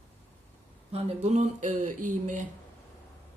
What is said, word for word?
Hani bunun e, iyi mi?